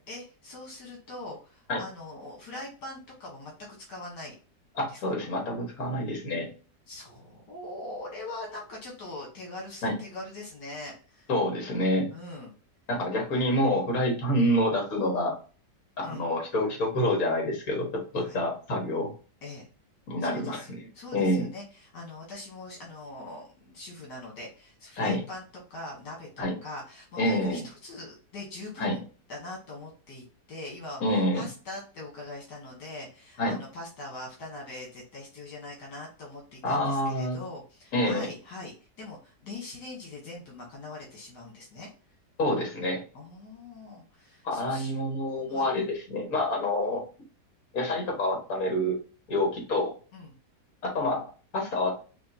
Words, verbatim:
え、そうすると、はい。あの、フライパンとかは全く使わないあ、ですか？そうです。全く使わないですね。それはなんかちょっと手軽す、はい。手軽ですね。そうですね。うん、なんか逆にもうフライパンを出すのが、うん、あの、一、一苦労じゃないですけど、ちょっとはい。した作業ええ、になりそうです。ますね。そうですよええね。あの、私も、あの、主婦なので、フライはい。パンとか鍋とはい。か、もうえなんか一えつで十分はい。だなと思っていて、今、パええスタってお伺いしたので、あの、はい。パスタは二鍋絶対必要じゃないかなと思っていたんですけれああ、ど、はい、ええはい。でも、電子レンジで全部賄われてしまうんですね。そうですね。おー、そう洗いし、物もあはい、れですね。まあ、あの、野菜とかを温める容器と、うん、あとまあ、パスタは